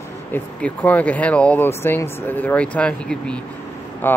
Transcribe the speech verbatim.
If, if Corrin could handle all those things at the right time, he could be